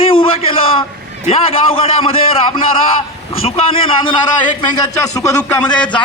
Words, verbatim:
उभं केलं. या गावगाड्यामध्ये राबणारा, सुखाने नांदणारा, एकमेकांच्या सुखदुःखामध्ये